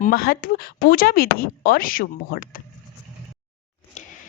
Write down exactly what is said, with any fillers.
महत्व, पूजा विधि और शुभ मुहूर्त।